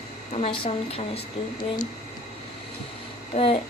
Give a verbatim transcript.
and my son kind of struggling. But